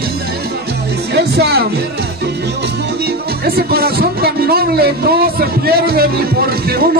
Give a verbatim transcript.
Esa, ese corazón tan noble no se pierde ni porque uno